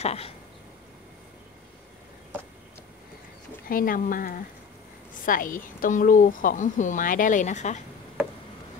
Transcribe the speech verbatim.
ค่ะให้นำมาใส่ตรงรูของหูไม้ได้เลยนะคะ